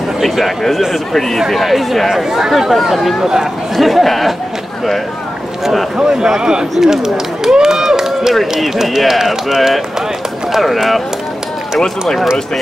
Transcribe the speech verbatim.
Exactly. It was, it was a pretty easy hike. Easy yeah. First by some people back. Yeah, but uh, coming back up is never. It's never easy, yeah, but I don't know. It wasn't like roasting